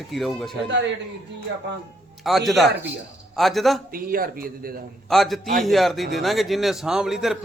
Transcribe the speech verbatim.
ਕੀ ਰਹੂਗਾ ਸ਼ਾਇਦ ਇਹਦਾ ਰੇਟ ਵੀਰ ਜੀ ਆਪਾਂ ਅੱਜ ਦਾ ਅੱਜ ਦਾ तीस हज़ार ਰੁਪਏ ਦੀ ਦੇ ਦਾਂਗੇ ਅੱਜ तीस हज़ार ਦੀ ਦੇ ਦਾਂਗੇ ਜਿੰਨੇ ਸਾਂਭ ਲਈ ਤੇ